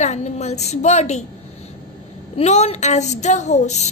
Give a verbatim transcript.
animal's body, known as the host.